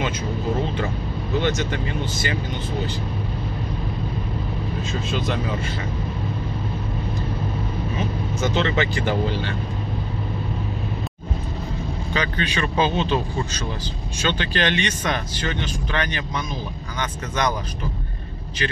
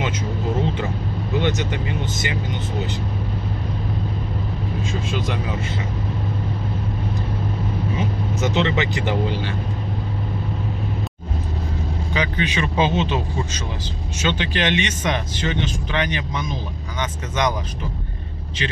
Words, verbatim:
Ночью, утром было где-то минус семь, минус восемь. Еще все замерзшее. Ну, зато рыбаки довольны. Как к вечеру погода ухудшилась. Все-таки Алиса сегодня с утра не обманула. Она сказала, что